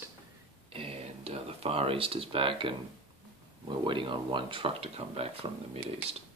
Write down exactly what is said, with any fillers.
and uh, the Far East is back, and we're waiting on one truck to come back from the Mid East.